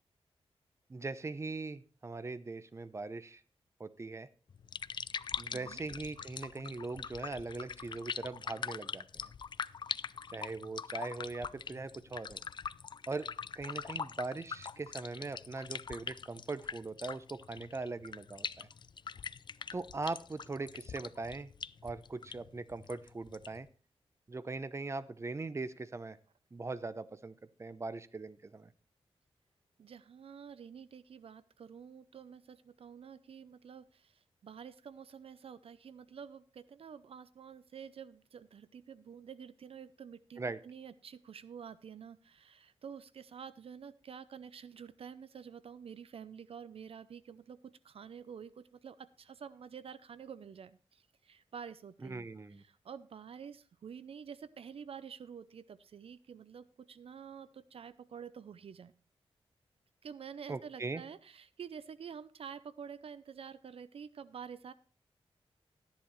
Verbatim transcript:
जैसे ही हमारे देश में बारिश होती है, वैसे ही कहीं न कहीं लोग जो हैं अलग-अलग चीज़ों की तरफ भागने लग जाते हैं। चाहे वो चाय हो या फिर चाहे कुछ और हो। और कहीं न कहीं बारिश के समय में अपना जो फ़ेवरेट कम्फर्ट फूड होता है, उसको खाने का अलग ही मज़ा होता है। तो आप थोड़े किस्से बताएँ और कुछ अपने कम्फर्ट फूड बताएँ, जो कहीं न कहीं आप रेनी डेज़ के समय बहुत ज़्यादा पसंद करते हैं, बारिश के दिन के समय? जहाँ रेनी डे की बात करूँ तो मैं सच बताऊँ ना कि मतलब बारिश का मौसम ऐसा होता है कि मतलब कहते हैं ना आसमान से जब जब धरती पे बूंदें गिरती है ना, एक तो मिट्टी में राइट। इतनी अच्छी खुशबू आती है ना, तो उसके साथ जो है ना क्या कनेक्शन जुड़ता है मैं सच बताऊँ मेरी फैमिली का और मेरा भी, कि मतलब कुछ खाने को ही कुछ मतलब अच्छा सा मज़ेदार खाने को मिल जाए बारिश होते ही। हुँ। और बारिश हुई नहीं, जैसे पहली बारिश शुरू होती है तब से ही कि मतलब कुछ ना तो चाय पकौड़े तो हो ही जाएँ। कि मैंने ऐसा ओके। लगता है कि जैसे कि हम चाय पकौड़े का इंतज़ार कर रहे थे कि कब बारिश आए।